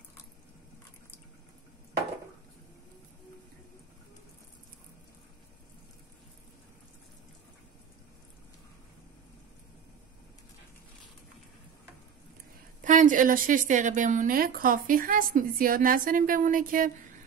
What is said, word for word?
پنج الی شش دقیقه بمونه کافی هست، زیاد نذاریم بمونه که